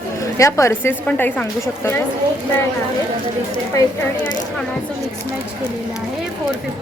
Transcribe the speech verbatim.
या पर्सेस पण ताई सांगू शकता का? बॅग आहे पैठणी आणि खाण्याचं मिक्स मॅच केलेलं आहे फोर फिफ्टी